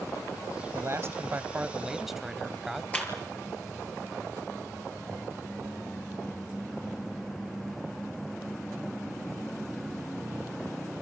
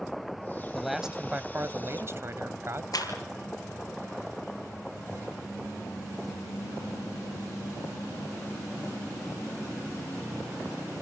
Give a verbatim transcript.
The last, and by far the latest writer of God.